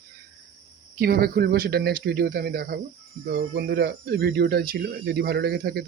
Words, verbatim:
কীভাবে খুলবো সেটা নেক্সট ভিডিওতে আমি দেখাবো। তো বন্ধুরা, এই ভিডিওটাই ছিল। যদি ভালো লেগে থাকে